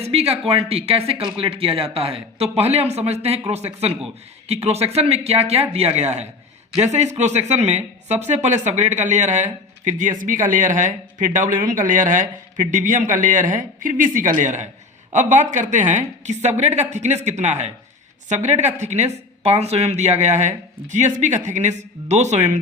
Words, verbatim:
SB का quantity कैसे calculate किया जाता है। तो पहले हम समझते हैं क्रॉस सेक्शन को कि क्रॉस सेक्शन में क्या क्या दिया गया है। जैसे इस क्रॉस सेक्शन में सबसे पहले सबग्रेड का लेयर है, फिर जीएसबी का लेयर है, फिर डब्ल्यूएमएम का लेयर है, फिर डीबीएम का लेयर है, फिर बीसी का लेयर है। अब बात करते हैं कि सबग्रेड का थिकनेस कितना है। सबग्रेड का थिकनेस पाँच सौ एम एम दिया गया है, जीएसबी का थिकनेस दो सौ एम एम